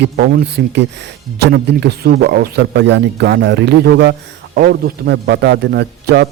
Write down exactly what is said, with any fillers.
कि पवन सिंह के जन्मदिन के शुभ अवसर पर यानी गाना रिलीज होगा। और दोस्तों मैं बता देना चाहता